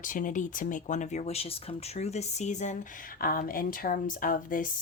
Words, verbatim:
opportunity to make one of your wishes come true this season um, in terms of this